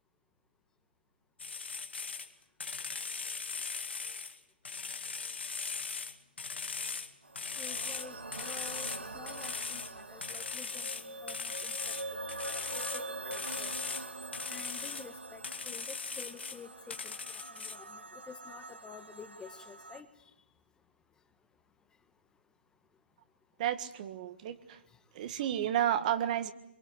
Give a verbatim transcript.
Yes, well, well, small actions matters like listening or not interrupting, respecting others, and being respectful. That slowly creates safe environment. It is not about the big gestures, right? That's true. Like, see, in a organization,